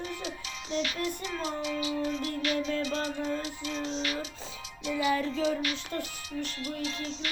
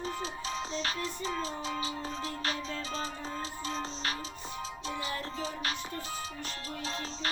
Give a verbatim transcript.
Nefesim ol, dinleme bana özür. Neler görmüş taşımış bu iki gün.